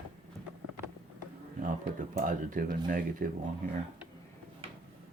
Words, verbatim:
And I'll put the positive and negative on here.